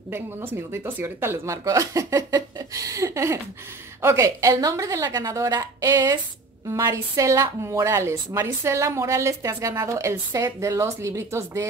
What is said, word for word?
denme unos minutitos y ahorita les marco. Ok, el nombre de la ganadora es Marisela Morales. Marisela Morales, te has ganado el set de los libritos de